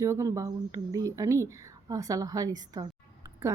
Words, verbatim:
ఉద్యోగం బాగుంటుంది అని ఆ సలహా ఇస్తాడు.